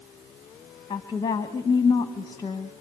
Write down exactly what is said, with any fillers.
After that it need not be stirred.